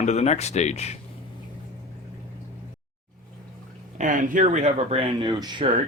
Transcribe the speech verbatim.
On to the next stage. And here we have a brand new shirt.